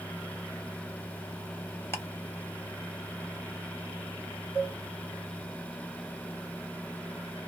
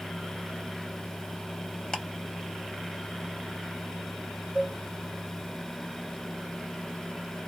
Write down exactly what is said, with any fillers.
(no speech)